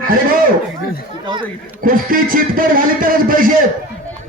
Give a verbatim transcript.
अरे भाऊ कुस्ती चितपट झाली तरच पैसे